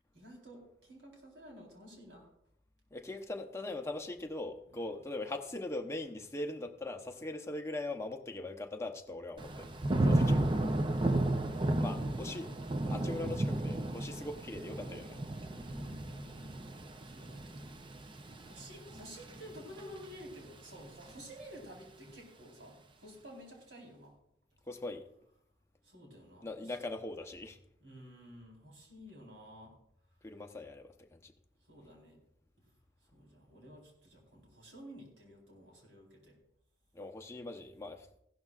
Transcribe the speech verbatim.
意外と計画立てないのも楽しいな。いや計画立てないのも楽しいけど、こう例えば初日の出をメインに据えるんだったらさすがにそれぐらいは守っていけばよかったとはちょっと俺は思ってる。まあ星、アーチ村の近くで星すごく綺麗でよかったよね。星、星ってどこでも見れるけどさ、星見る旅って結構さ、コスパめちゃくちゃいいよな。コスパいい。そうだよな。な田舎の方だし。うーん、欲しいよな。車さえあればって感じ。そうだね。そうじゃん。俺はちょっとじゃあ今度星を見に行ってみようと思う。それを受けて。でも星マジ、まあ